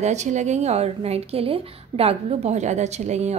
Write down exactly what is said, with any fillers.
अच्छे लगेंगे और नाइट के लिए डार्क ब्लू बहुत ज़्यादा अच्छे लगेंगे।